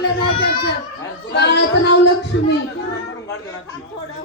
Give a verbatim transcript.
बाळाचं नाव लक्ष्मी.